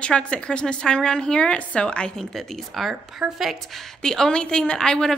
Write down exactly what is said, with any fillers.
trucks at Christmas time around here, so I think that these are perfect. The only thing that I would have